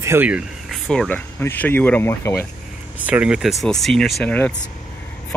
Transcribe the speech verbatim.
Hilliard, Florida. Let me show you what I'm working with. Starting with this little senior center. That's